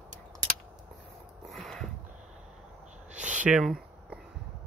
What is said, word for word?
Всем